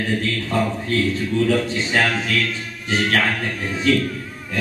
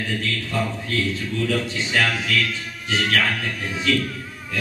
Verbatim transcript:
الذي فرض فيه تقول اغتسام زيت تجدي عندك الزيت